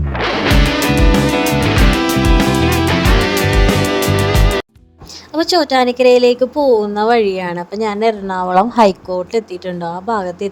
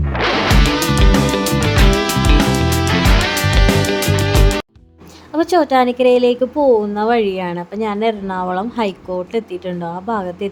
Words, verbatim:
അപ്പോൾ ചോറ്റാനിക്കരയിലേക്ക് പോകുന്ന വഴിയാണ്. അപ്പോൾ ഞാൻ എറണാകുളം ഹൈക്കോർട്ട് എത്തിയിട്ടുണ്ട്. ആ ഭാഗത്ത്